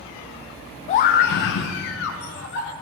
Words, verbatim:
(no speech)